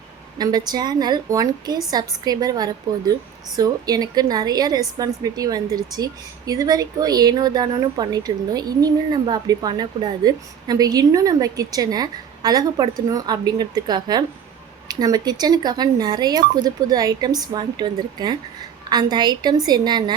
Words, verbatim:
நம்ம channel one K subscriber வரப்போகுது. So எனக்கு நிறைய ரெஸ்பான்சிபிலிட்டி வந்துருச்சு. இது வரைக்கும் ஏனோ தானோன்னு பண்ணிகிட்டு இருந்தோம். இனிமேல் நம்ம அப்படி பண்ணக்கூடாது. நம்ம இன்னும் நம்ம கிச்சனை அழகுபடுத்தணும் அப்படிங்கிறதுக்காக நம்ம கிச்சனுக்காக நிறைய புது புது ஐட்டம்ஸ் வாங்கிட்டு வந்திருக்கேன். அந்த ஐட்டம்ஸ் என்னென்ன